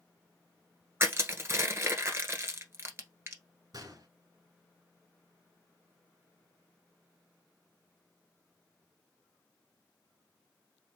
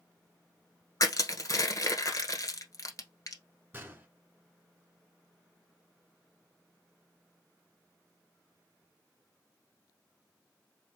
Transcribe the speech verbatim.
(no speech)